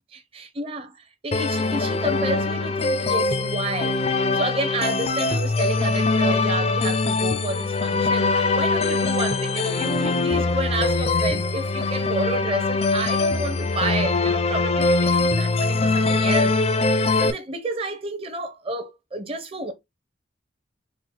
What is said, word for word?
Yeah, if if she, if she compels me to think, yes, why? So again, at this time, I was telling her that, uh, yeah, we have to go for this function. Why don't we do one thing? You know, you, you please go and ask your friends if you can borrow dresses. I don't want to buy it. You know, probably we can use that money for something else. But then, because I think, you know, uh, just for